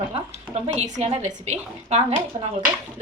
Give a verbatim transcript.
பண்ணலாம். ரொம்ப ஈஸியான ரெசிபி. வாங்க இப்போ நான் உங்களுக்கு